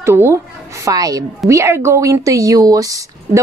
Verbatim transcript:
to five. We are going to use the